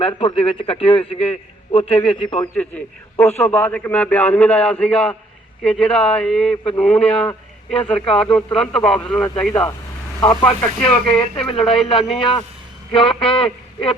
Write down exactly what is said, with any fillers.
ਮਹਿਲਪੁਰ ਦੇ ਵਿੱਚ ਇਕੱਠੇ ਹੋਏ ਸੀਗੇ, ਉੱਥੇ ਵੀ ਅਸੀਂ ਪਹੁੰਚੇ ਸੀ। ਉਸ ਤੋਂ ਬਾਅਦ ਇੱਕ ਮੈਂ ਬਿਆਨ ਵੀ ਲਾਇਆ ਸੀਗਾ ਕਿ ਜਿਹੜਾ ਇਹ ਕਾਨੂੰਨ ਆ ਇਹ ਸਰਕਾਰ ਨੂੰ ਤੁਰੰਤ ਵਾਪਸ ਲੈਣਾ ਚਾਹੀਦਾ। ਆਪਾਂ ਇਕੱਠੇ ਹੋ ਕੇ ਇਹ 'ਤੇ ਵੀ ਲੜਾਈ ਲੜਨੀ ਆ, ਕਿਉਂਕਿ ਇਹ